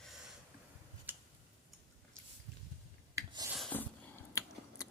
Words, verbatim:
(no speech)